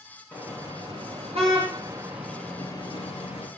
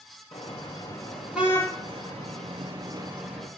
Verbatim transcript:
(no speech)